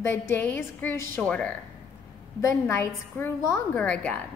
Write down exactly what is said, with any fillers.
The days grew shorter. The nights grew longer again.